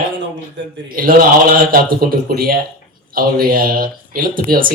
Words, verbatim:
எல்லோரும் ஆவலாக காத்து கொண்டிருக்கக்கூடிய அவருடைய எழுத்துக்கு